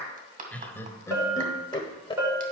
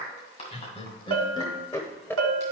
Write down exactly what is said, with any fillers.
(no speech)